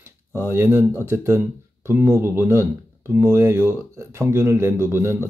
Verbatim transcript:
어, 얘는 어쨌든 분모 부분은 분모의 요 평균을 낸 부분은